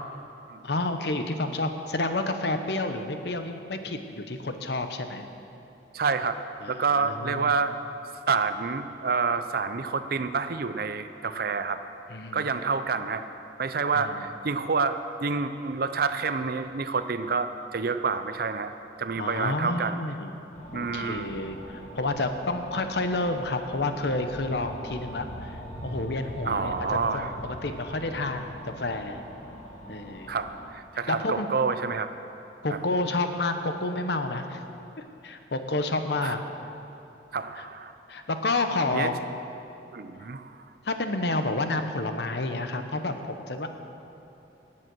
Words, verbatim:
อ๋อโอเคอยู่ที่ความชอบแสดงว่ากาแฟเปรี้ยวหรือไม่เปรี้ยวนี่ไม่ผิดอยู่ที่คนชอบใช่ไหมใช่ครับแล้วก็อ๋เรียกว่าอสารเอ่อสารนิโคตินปะที่อยู่ในกาแฟครับอืก็ยังเท่ากันฮะไม่ใช่ว่ายิ่งคั่วยิ่งรสชาติเข้มนี้นิโคตินก็จะเยอะกว่าไม่ใช่นะจะมีอ๋ปริมาณเท่ากันออืโอเคมผมอาจจะต้องค่อยๆเริ่มครับเพราะว่าเคยเคยลองทีหนึ่งแล้วโอ้โหเวียนหัวอ๋อเลยอาจจะปกติไม่ค่อยได้ทานกาแฟเออครับจะแล้วพวก ทำโกโก้ใช่ไหมครับโกครับโก้ชอบมากโกโก้ไม่เมานะโกโก้ชอบมากครับแล้วก็ขอเนี่ยอืมถ้าเป็นแนวแบบว่าน้ำผลไม้อย่างเงี้ยครับเพราะแบบผมจะว่า